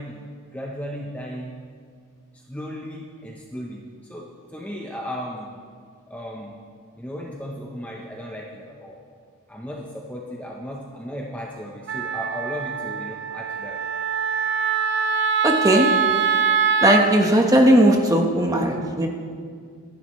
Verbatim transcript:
gradually dying slowly and slowly. So to me, uh, um, um, you know, when it comes to open marriage, I don't like it at all. I'm not supportive. I'm not. I'm not a party of it. So I, I would love you to, you know, add to that. Okay, like you've actually moved to open marriage.